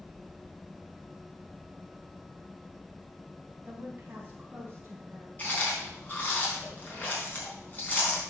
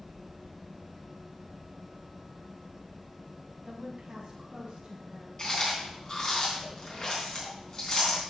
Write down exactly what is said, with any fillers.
I would pass close to her.